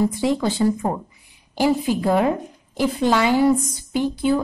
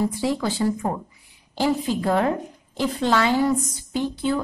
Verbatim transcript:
three, question four. In figure, if lines P Q